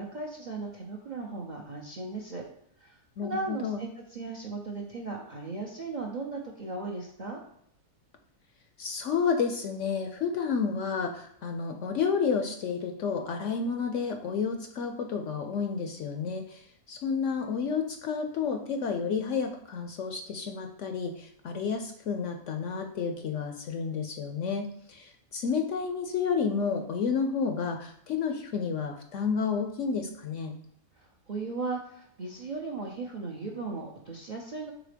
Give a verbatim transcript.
高い素材の手袋の方が安心です。普段の生活や仕事で手が荒れやすいのはどんな時が多いですか？そうですね。普段は、あの、お料理をしていると、洗い物でお湯を使うことが多いんですよね。そんなお湯を使うと手がより早く乾燥してしまったり、荒れやすくなったなっていう気がするんですよね。冷たい水よりもお湯の方が手の皮膚には負担が大きいんですかね。お湯は水よりも皮膚の油分を落としやすい